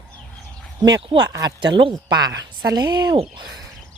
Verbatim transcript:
แม่ครัวอาจจะลงป่าซะแล้ว